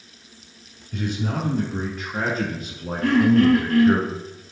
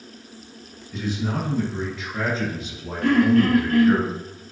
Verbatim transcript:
It is not in the great tragedies of life only that a hero